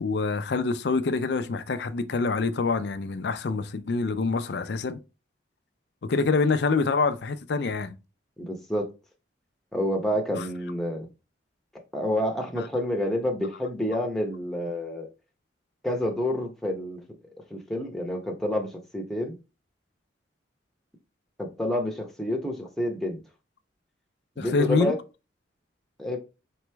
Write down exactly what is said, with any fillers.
وخالد الصاوي كده كده مش محتاج حد يتكلم عليه طبعا، يعني من احسن الممثلين اللي جم مصر اساسا. وكده كده منة شلبي طبعا في حتة تانية يعني. بالظبط. هو بقى كان هو أحمد حلمي غالبا بيحب يعمل آه، كذا دور في ال- في الفيلم. يعني هو كان طالع بشخصيتين، كان طالع بشخصيته وشخصية جده. شخصية جده ده مين؟ بقى